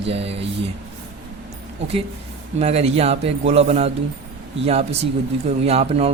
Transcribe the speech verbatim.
जाएगा ये। ओके, मैं अगर यहाँ पे गोला बना दूँ, यहाँ पे सी को दूँ, यहाँ पे नॉर्मल